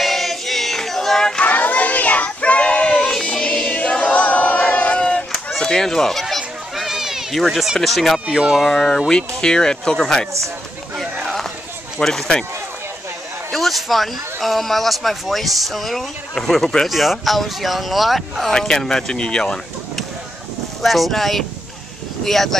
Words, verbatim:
Praise ye the Lord. Hallelujah. Praise ye the Lord. So D'Angelo, you were just finishing up your week here at Pilgrim Heights. Yeah. What did you think? It was fun. Um, I lost my voice a little. A little bit, yeah? I was yelling a lot. Um, I can't imagine you yelling. Last so, night, we had like